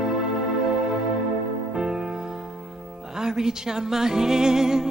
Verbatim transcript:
I reach out my hand